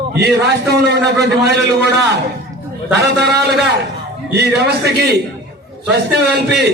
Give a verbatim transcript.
ఈ రాష్ట్రంలో ఉన్నటువంటి మహిళలు కూడా తరతరాలుగా ఈ వ్యవస్థకి స్వస్తి కలిపి